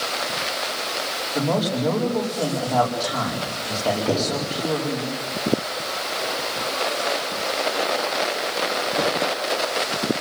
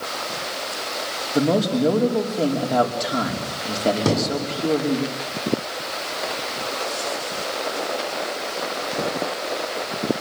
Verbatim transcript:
The most notable thing about time is that it is so purely